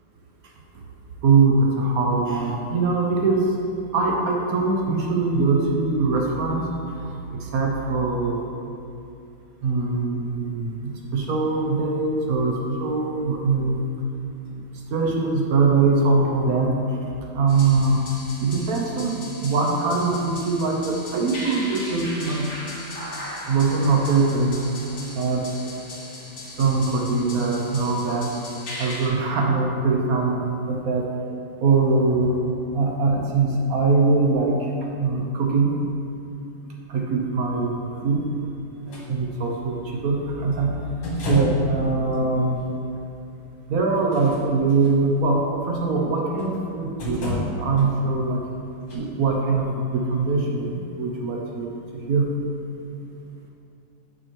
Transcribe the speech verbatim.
Oh, that's a hard one. You know, because I I don't usually go to restaurants except for mm, special days or special mm, situations, birthdays, something like that. Um, it depends on what kind of food you like, but I usually just go to my local coffee place, have some tortillas and all that. I will have a pretty fun with that. Or uh, uh, since I really like um, cooking, I cook my food. I think it's also cheaper. So um, there are like really, well, first of all, what kind of food do you like? I'm sure like what kind of food recommendation would you like to, to hear?